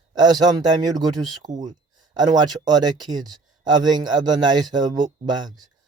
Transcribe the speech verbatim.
Uh, sometimes you'd go to school and watch other kids having uh, the nicer book bags.